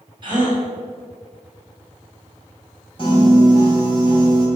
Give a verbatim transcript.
(no speech)